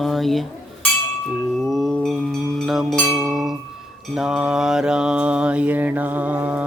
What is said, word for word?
ओम नमो नारायणाय।